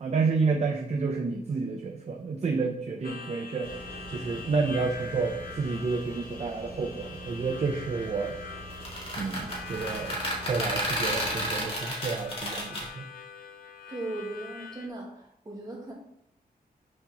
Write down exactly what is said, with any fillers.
啊，但是因为但是这就是你自己的决策，自己的决定，所以这就是那你要承受自己这个决定所带来的后果。我觉得这是我嗯觉得后来是觉得是觉得是最爱的一件事情。对，我觉得真的，我觉得可